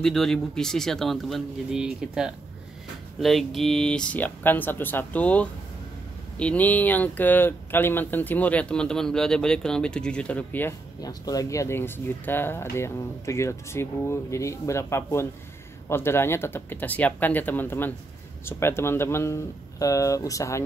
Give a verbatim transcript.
dua ribu pieces ya teman-teman. Jadi kita lagi siapkan satu-satu. Ini yang ke Kalimantan Timur ya teman-teman. Beliau ada balik kurang lebih tujuh juta rupiah. Yang satu lagi ada yang sejuta, ada yang tujuh ratus ribu. Jadi berapapun orderannya tetap kita siapkan ya teman-teman, supaya teman-teman uh, usahanya